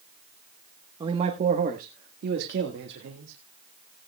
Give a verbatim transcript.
"Only my poor horse. He was killed," answered Haines.